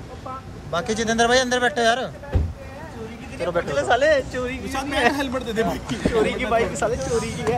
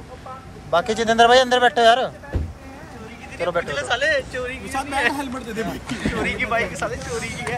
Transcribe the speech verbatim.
बाकी जितेंद्र भाई अंदर बैठो यार, चलो बैठो साले, चोरी की हेलमेट दे दे भाई, चोरी की बाइक साले चोरी की है।